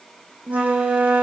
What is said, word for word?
(no speech)